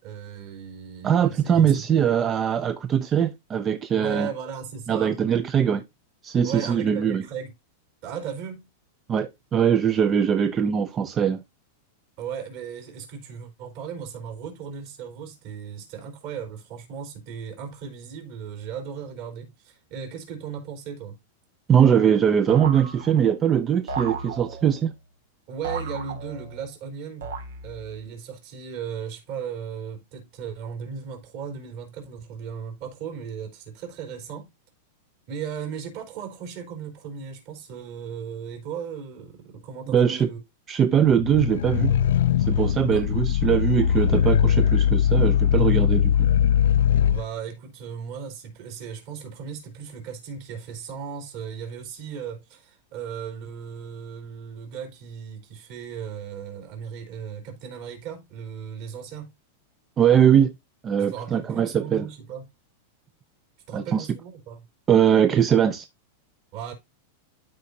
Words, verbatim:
Ah Euh, putain, c'est, mais c'est- si, euh, à, à couteau tiré, avec, euh, Ouais, voilà, c'est merde, avec ça. Daniel Craig, ouais. Si, si, Ouais, si, je avec l'ai vu, Daniel ouais. Craig. Ah, t'as vu? Ouais, ouais, juste, j'avais, j'avais que le nom en français. Ouais, mais est-ce que tu veux en parler? Moi, ça m'a retourné le cerveau. C'était, c'était incroyable. Franchement, c'était imprévisible. J'ai adoré regarder. Et qu'est-ce que t'en as pensé, toi? Non, j'avais, j'avais vraiment bien kiffé, mais il n'y a pas le deux qui est, qui est sorti aussi? Ouais, il y a le deux, le Glass Onion. Euh, il est sorti, euh, je sais pas, euh, peut-être euh, en deux mille vingt-trois, deux mille vingt-quatre, je me souviens pas trop, mais euh, c'est très très récent. Mais, euh, mais j'ai pas trop accroché comme le premier, je pense. euh, Et toi, euh, comment t'as Bah, je trouvé sais, le... je sais pas, le deux je l'ai pas vu. C'est pour ça, bah, du coup, si tu l'as vu et que t'as pas accroché plus que ça, euh, je vais pas le regarder, du coup. Bah écoute, euh, moi, c'est, c'est, je pense le premier, c'était plus le casting qui a fait sens. Euh, Il y avait aussi euh, euh, le, le gars qui, qui fait euh, Améri- euh, Captain America, le- les anciens. Ouais, oui, oui. Je Euh, me putain, rappelle plus comment de il son nom, s'appelle? je sais pas. Tu te rappelles Attends, de c'est son quoi? nom ou pas? Euh, Chris Evans. Ouais,